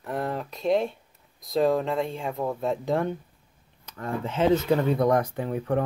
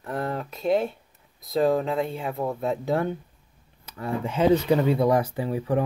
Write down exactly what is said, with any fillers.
Okay, so now that you have all that done, uh, the head is going to be the last thing we put on.